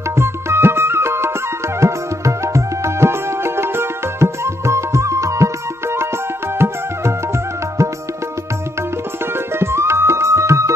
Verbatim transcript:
(no speech)